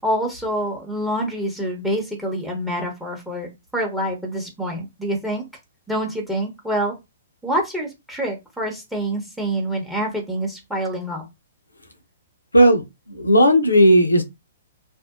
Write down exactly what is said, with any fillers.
Also, laundry is uh, basically a metaphor for, for life at this point. Do you think? Don't you think? Well, what's your trick for staying sane when everything is piling up? Well, laundry is